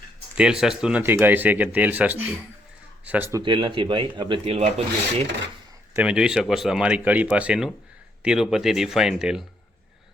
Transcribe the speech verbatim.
તેલ સસ્તું નથી ગાય છે કે તેલ સસ્તું સસ્તું તેલ નથી ભાઈ, આપણે તેલ વાપરીએ છીએ. તમે જોઈ શકો છો અમારી કઢી પાસેનું તિરુપતિ રિફાઇન તેલ.